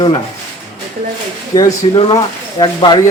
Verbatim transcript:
না কেউ ছিল না, এক বাড়ি